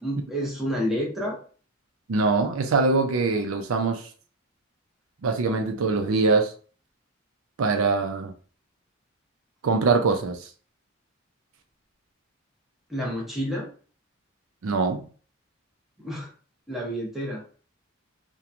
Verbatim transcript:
Un- ¿Es una letra? No, es algo que lo usamos básicamente todos los días para comprar cosas. ¿La mochila? No, ¿La billetera?